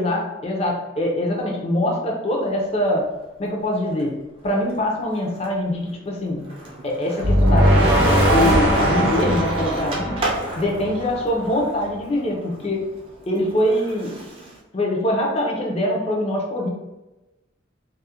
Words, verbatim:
Exato, é, exatamente. Mostra toda essa. Como é que eu posso dizer? Para mim, passa uma mensagem de que, tipo assim, é, essa questão da vida depende da sua vontade de viver, porque ele foi. Ele foi rapidamente, ele deram um prognóstico horrível.